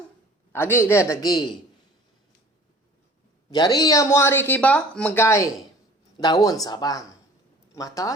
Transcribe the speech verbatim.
Agi dia dagi. Jari ya muari kiba megai daun sabang. Mata